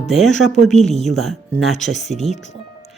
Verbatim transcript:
одежа побіліла, наче світло.